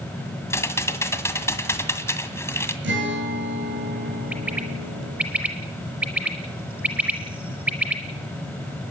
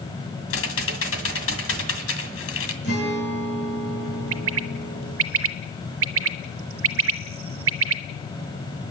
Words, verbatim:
(no speech)